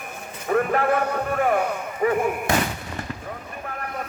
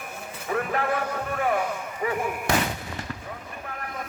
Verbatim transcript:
ବୃନ୍ଦାବନପୁରର ବୋହୂ ରଞ୍ଜୁବାଳା